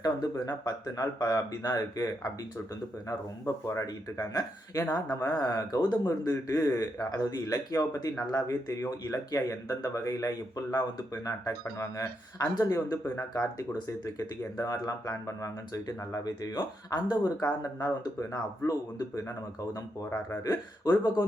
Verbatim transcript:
வந்து பார்த்தீங்கன்னா பத்து நாள் ப அப்படி தான் இருக்குது அப்படின்னு சொல்லிட்டு வந்து பார்த்தீங்கன்னா ரொம்ப போராடிக்கிட்டு இருக்காங்க. ஏன்னா நம்ம கௌதம் இருந்துக்கிட்டு அதாவது இலக்கியாவை பற்றி நல்லாவே தெரியும். இலக்கியா எந்தெந்த வகையில் எப்படிலாம் வந்து பார்த்தீங்கன்னா அட்டாக் பண்ணுவாங்க, அஞ்சலியை வந்து பார்த்தீங்கன்னா கார்த்திக் கூட சேர்த்து வைக்கிறதுக்கு எந்த மாதிரிலாம் பிளான் பண்ணுவாங்கன்னு சொல்லிட்டு நல்லாவே தெரியும். அந்த ஒரு காரணத்தினால வந்து பார்த்தீங்கன்னா அவ்வளோ வந்து பார்த்தீங்கன்னா நம்ம கௌதம் போராடுறாரு. ஒரு பக்கம்